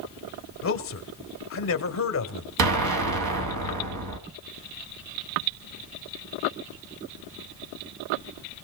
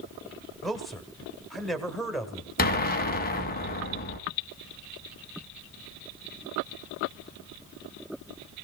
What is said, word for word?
No, sir. I never heard of him.